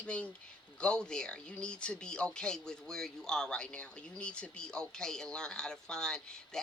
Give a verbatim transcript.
even go there. You need to be okay with where you are right now. You need to be okay and learn how to find that